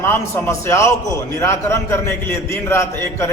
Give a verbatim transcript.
तमाम समस्याओं को निराकरण करने के लिए दिन रात एक करे